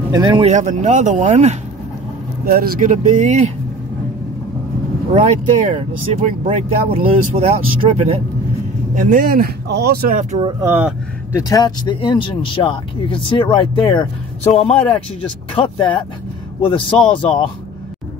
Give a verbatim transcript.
And then we have another one that is going to be right there. Let's see if we can break that one loose without stripping it. And then I'll also have to uh, detach the engine shock. You can see it right there. So I might actually just cut that with a Sawzall.